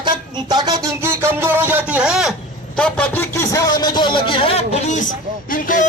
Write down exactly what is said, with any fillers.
ताकत इनकी कमजोर हो जाती है तो पब्लिक की सेवा में जो लगी है पुलिस इनको